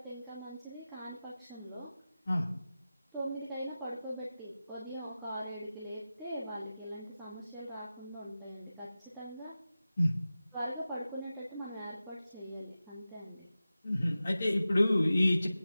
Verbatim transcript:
ఇంకా మంచిది. కాని పక్షంలో ఆ! తొమ్మిదికైనా పడుకోబెట్టి, ఉదయం ఒక ఆరు, ఏడుకి లేపితే వాళ్ళకి ఎలాంటి సమస్యలు రాకుండా ఉంటాయండి. ఖచ్చితంగా హ్మ్. త్వరగా పడుకునేటట్టు మనం ఏర్పాటు చేయాలి. అంతే అండి. హుహు. అయితే ఇప్పుడు ఈ చి